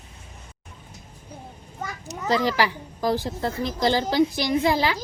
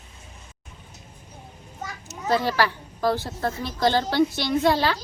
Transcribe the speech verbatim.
तर हे पहा पाहू शकता तुम्ही कलर पण चेंज झाला